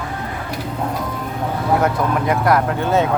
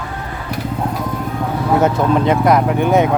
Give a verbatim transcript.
นี่ก็ชมบรรยากาศไปเรื่อยๆก่อน